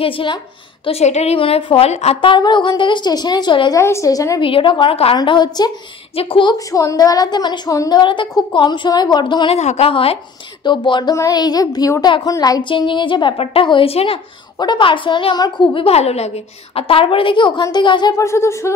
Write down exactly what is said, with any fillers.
গেছিলাম, তো সেটারই মনে হয় ফল। আর তারপর ওখান থেকে স্টেশনে চলে যাই। স্টেশনের ভিডিওটা করার কারণটা হচ্ছে যে খুব সন্ধ্যেবেলাতে মানে সন্ধ্যেবেলাতে খুব কম সময় বর্ধমানে থাকা হয়, তো বর্ধমানের এই যে ভিউটা এখন লাইট চেঞ্জিংয়ের যে ব্যাপারটা হয়েছে না, ওটা পার্সোনালি আমার খুবই ভালো লাগে। আর তারপরে দেখি ওখান থেকে আসার পর শুধু শুধু